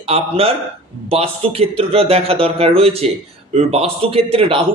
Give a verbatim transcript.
আপনার বাস্তুক্ষেত্রটা দেখা দরকার রয়েছে। বাস্তুক্ষেত্রে রাহু